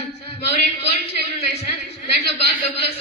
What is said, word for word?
మా ఊరి కోల్డ్ చెట్లు ఉన్నాయి సార్. దాంట్లో బాగా డబ్బులు